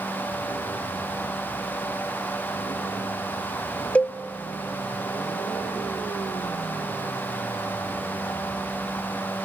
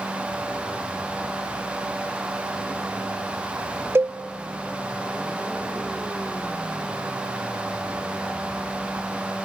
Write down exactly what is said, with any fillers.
(no speech)